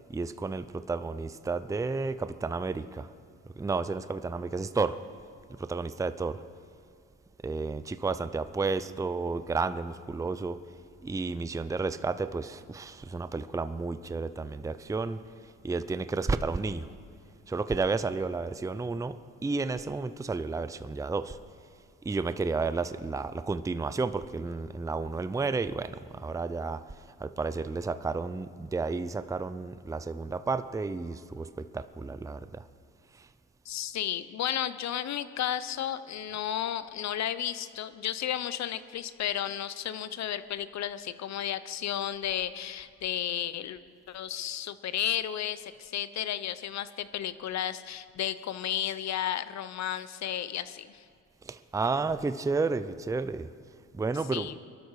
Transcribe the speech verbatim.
y es con el protagonista de Capitán América. No, ese no es Capitán América, ese es Thor, el protagonista de Thor. Eh, chico bastante apuesto, grande, musculoso, y Misión de Rescate, pues uf, es una película muy chévere también de acción, y él tiene que rescatar a un niño. Solo que ya había salido la versión uno y en este momento salió la versión ya dos. Y yo me quería ver la, la, la continuación, porque en, en la uno él muere y bueno, ahora ya al parecer le sacaron, de ahí sacaron la segunda parte y estuvo espectacular, la verdad. Sí, bueno, yo en mi caso no, no la he visto. Yo sí veo mucho Netflix, pero no soy mucho de ver películas así como de acción, de, de los superhéroes, etcétera. Yo soy más de películas de comedia, romance y así. Ah, qué chévere, qué chévere. Bueno, pero Sí.